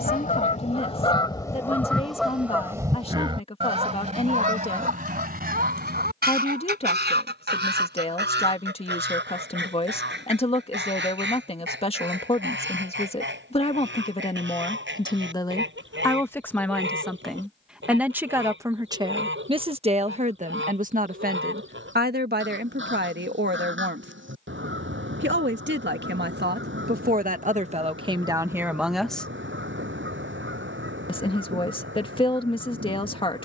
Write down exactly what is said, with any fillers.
some fault in this, that when today's gone by, I shan't make a fuss about any other day." "How do you do, Doctor?" said Missus Dale, striving to use her accustomed voice, and to look as though there were nothing of special importance in his visit. "But I won't think of it any more," continued Lily. "I will fix my mind to something." And then she got up from her chair. Missus Dale heard them, and was not offended, either by their impropriety or their warmth. "He always did like him, I thought, before that other fellow came down here among us," in his voice that filled Missus Dale's heart